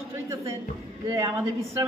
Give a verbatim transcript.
চলতেছে যে আমাদের বিশ্রাম